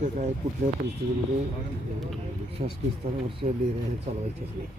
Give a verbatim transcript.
काय कुठल्या परिस्थितीमध्ये शासकीय स्तरावरच्या डेअऱ्या हे चालवायचे